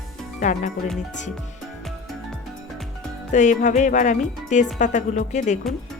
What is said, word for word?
রান্না করে নিচ্ছি। তো এভাবে এবার আমি তেজপাতাগুলোকে দেখুন